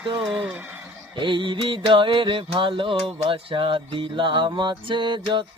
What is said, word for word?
তো এই হৃদয়ের ভালোবাসা দিলাম আছে যত